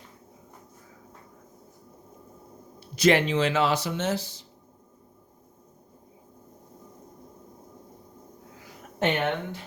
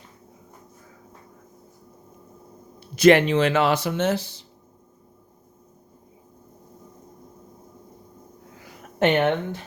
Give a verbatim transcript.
genuine awesomeness. And